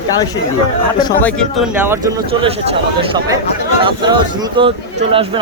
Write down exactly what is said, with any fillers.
Collection দিয়ে। সবাই কিন্তু নেওয়ার জন্য চলে এসেছে আমাদের শপে, আপনারাও দ্রুত চলে আসবেন।